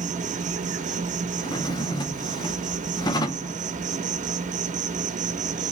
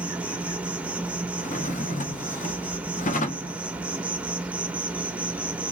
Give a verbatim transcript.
(no speech)